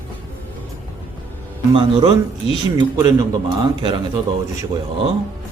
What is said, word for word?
마늘은 이십육 그램 정도만 계량해서 넣어주시고요.